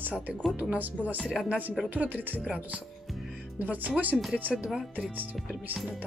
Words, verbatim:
двадцатый год у нас была одна температура тридцать градусов. двадцать восемь, тридцать два, тридцать. Вот приблизительно так.